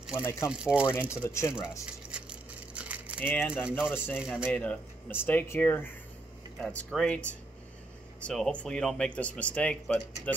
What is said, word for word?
when they come forward into the chin rest. And I'm noticing I made a mistake here. That's great. So hopefully you don't make this mistake, but this